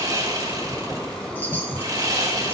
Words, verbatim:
(no speech)